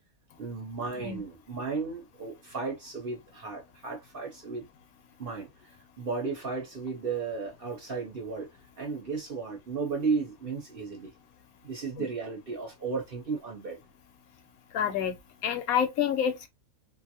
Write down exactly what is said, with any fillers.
Mind mind fights with heart, heart fights with mind, body fights with the outside the world. And guess what, nobody is- wins easily. This is the reality of overthinking on bed. Correct. And I think it's